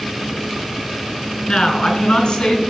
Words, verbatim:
Now, I cannot say